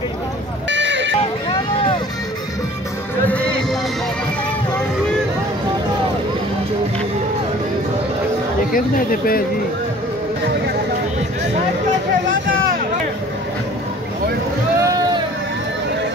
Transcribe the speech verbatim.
ये कितने दे पे जी